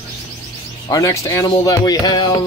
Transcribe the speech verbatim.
Our next animal that we have